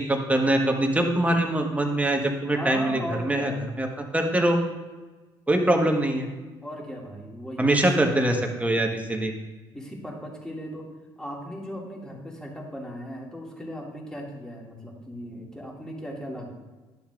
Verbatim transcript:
कब करना है, कब नहीं, जब तुम्हारे म मन में आए, जब तुम्हें टाइम मिले, घर में है, घर में अपना करते रहो, कोई प्रॉब्लम नहीं है। हमेशा इसी करते रह सकते हो यार इसीलिए।